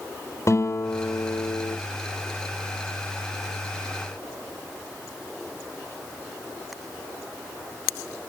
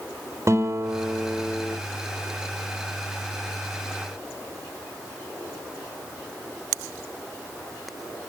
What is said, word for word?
(no speech)